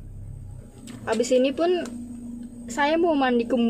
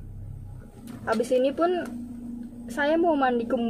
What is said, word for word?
Habis ini pun saya mau mandi ke